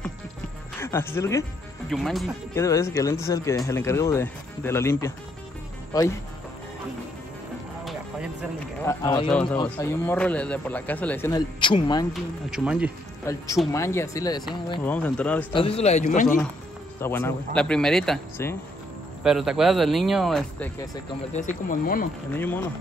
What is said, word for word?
¿Así es lo que? Yumanji. ¿Qué te parece que el lente es el que el encargado de, de la limpia? Ay. Ah, ah, hay, aguas, un, aguas. hay un morro de, de por la casa le decían el Chumanji. El Chumanji. El Chumanji, así le decían, güey. Pues vamos a entrar a esta. ¿Has visto la de Chumanji? Está buena, güey. Sí. La primerita. Sí. Pero ¿te acuerdas del niño este que se convertía así como en mono? El niño mono.